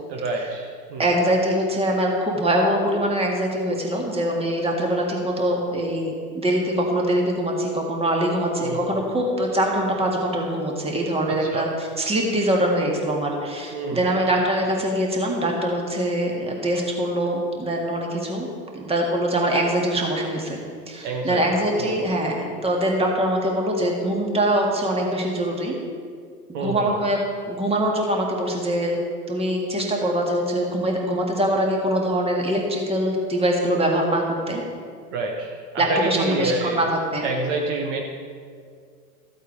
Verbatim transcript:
Right. হুম। anxiety হচ্ছে আমার খুব ভয়াবহ পরিমাণের anxiety হয়েছিল যে আমি রাতের বেলা ঠিকমতো এই দেরিতে কখনো দেরিতে ঘুমাচ্ছি, কখনো আর্লি ঘুমাচ্ছি, হুম, কখনো খুব চার ঘন্টা পাঁচ ঘন্টার ঘুম হচ্ছে। এই ধরনের আচ্ছা। একটা স্লিপ ডিসঅর্ডার হয়ে গেছিল আমার। হুম, দেন আমি ডাক্তারের কাছে গিয়েছিলাম। ডাক্তার হচ্ছে অ্যা টেস্ট করল, দেন অনেক কিছু। তারপর বলল যে আমার anxiety র সমস্যা হইছে। দেন anxiety anxiety হুম, হ্যাঁ, তো দেন ডক্টর আমাকে বলল যে ঘুমটা হচ্ছে অনেক বেশি জরুরি। হুম, ঘুম হুম, আমাকে ঘুমানোর জন্য আমাকে বলছে যে, "তুমি চেষ্টা করবা যে হচ্ছে ঘুমাইতে ঘুমাতে যাওয়ার আগে কোন ধরনের ইলেকট্রিক্যাল ডিভাইস গুলো ব্যবহার না করতে। রাইট। আপনাকে ল্যাপটপের কি সামনে অ্যা বেশিক্ষণ না থাকতে।" anxiety র মে